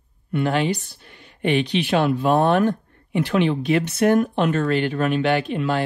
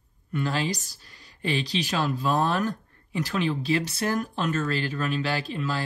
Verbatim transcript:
Nice. A Keyshawn Vaughn. Antonio Gibson, underrated running back in my